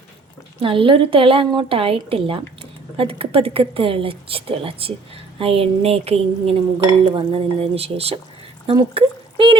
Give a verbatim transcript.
നല്ലൊരു തിള അങ്ങോട്ടായിട്ടില്ല. പതുക്കെ പതുക്കെ തിളച്ച് തിളച്ച് ആ എണ്ണയൊക്കെ ഇങ്ങനെ മുകളിൽ വന്ന് നിന്നതിന് ശേഷം നമുക്ക് മീൻ